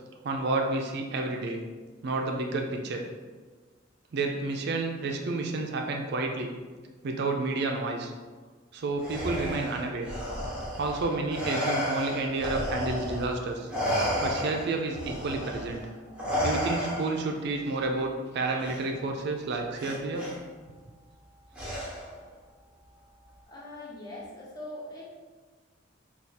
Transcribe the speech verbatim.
on what we see every day, not the bigger picture. Their mission, rescue missions happen quietly, without media noise, so people remain unaware. Also, many assume only N D R F handles disasters, but C R P F is equally present. Do you think schools should teach more about paramilitary forces like C R P F? Uh, yes, so it